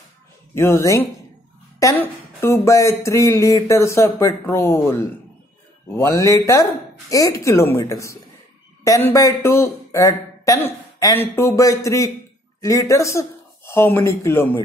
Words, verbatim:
using ten two by three liters of petrol. one liter, eight kilometers. ten by two, uh, ten and two by three liters, how many kilometers?